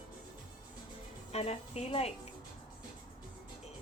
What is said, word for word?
And I feel like